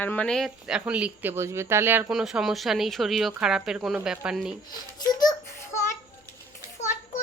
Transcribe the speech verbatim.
তার মানে এখন লিখতে বসবে, তাহলে আর কোনো সমস্যা নেই, শরীরও খারাপের কোনো ব্যাপার নেই। শুধু